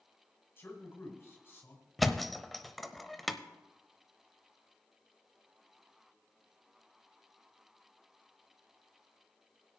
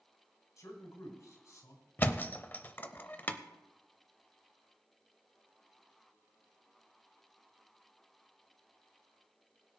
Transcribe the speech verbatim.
Certain groups sought